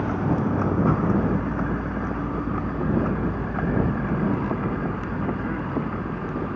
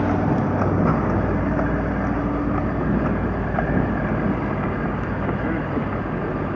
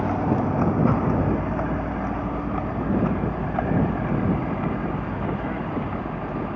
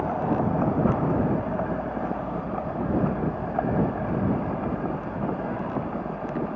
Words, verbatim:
(no speech)